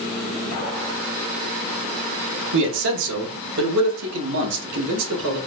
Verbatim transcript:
We had said so, but it would have taken months to convince the public